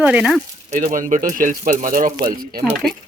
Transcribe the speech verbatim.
ಅದೇನಾ? ಇದು ಬಂದ್ಬಿಟ್ಟು shells Pal, mother of pulse, M O P.